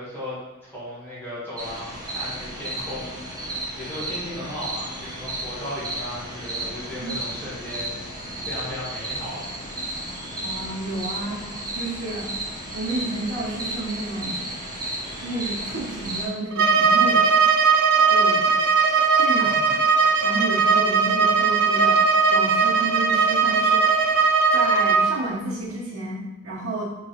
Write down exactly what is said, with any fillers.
说从那个走廊看那天空，也说天气很好嘛，就什么火烧云啊之类的，我就觉得那种瞬间非常非常美好。啊，有啊，就是我们以前教室上那种那个触屏的那个屏幕，就电脑嘛，然后有时候我们就会偷偷的，老师他们就是示范，就是在上晚自习之前，然后